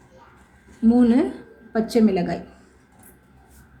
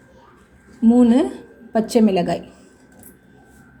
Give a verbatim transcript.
மூணு பச்சை மிளகாய்.